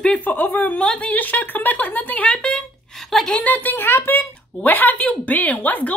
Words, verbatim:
disappeared for over a month and you just try to come back like nothing happened? Like ain't nothing happened? Where have you been? What's going on?